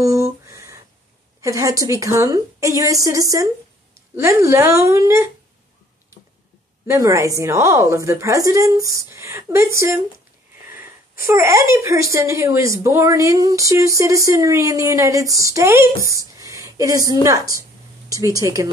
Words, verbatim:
who have had to become a U S citizen, let alone memorizing all of the presidents. But um, for any person who was born into citizenry in the United States, it is not to be taken